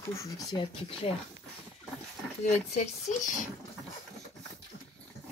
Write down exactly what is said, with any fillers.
Pouf, vu que c'est la plus claire. Ça doit être celle-ci.